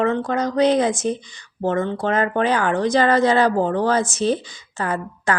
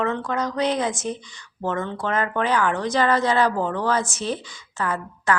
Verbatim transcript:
বরণ করা হয়ে গেছে। বরণ করার পরে আরও যারা যারা বড় আছে তা